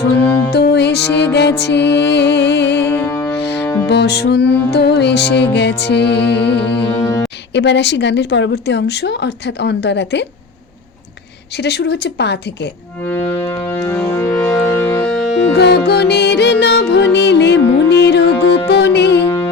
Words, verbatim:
বসন্ত এসে গেছে, বসন্ত এসে গেছে। এবার আসি গানের পরবর্তী অংশ অর্থাৎ অন্তরাতে। সেটা শুরু হচ্ছে পা থেকে। গগনের নভনীলে মনের গোপনে